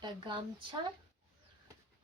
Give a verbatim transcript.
একটা গামছা